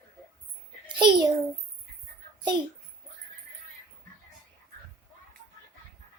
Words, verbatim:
Hey yo. Hey.